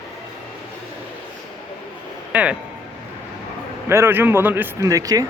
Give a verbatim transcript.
Evet. Vero Jumbo'nun üstündeki